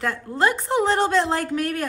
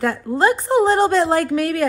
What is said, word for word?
that looks a little bit like maybe